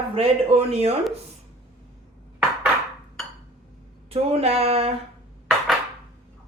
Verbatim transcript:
red onions, tuna,